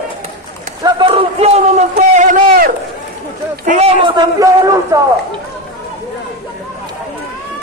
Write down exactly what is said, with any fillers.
La corrupción no nos puede ganar. Sigamos en pie de lucha.